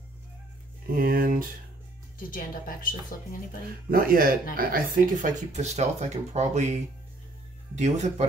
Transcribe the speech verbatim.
And... Did you end up actually flipping anybody? Not yet. Not yet. I, I think if I keep the stealth, I can probably deal with it, but